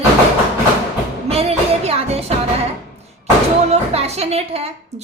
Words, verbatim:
मेरे लिए भी आदेश आ रहा है कि जो लोग पैशनेट है,